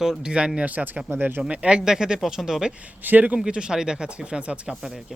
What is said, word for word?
Design নিয়ে আসছে আজকে আপনাদের জন্য। এক দেখাতে পছন্দ হবে সেরকম কিছু শাড়ি দেখাচ্ছি ফ্রেন্ডস আজকে আপনাদেরকে।